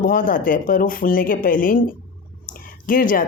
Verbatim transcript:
बहुत आते हैं पर वो फूलने के पहले ही गिर जाते